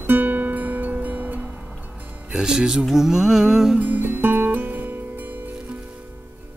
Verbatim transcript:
Yeah, she's a woman